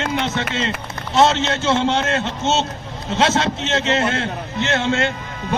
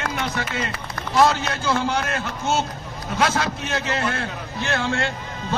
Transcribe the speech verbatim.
ना सके और ये जो हमारे हकूक गस्ब किए गए हैं ये हमें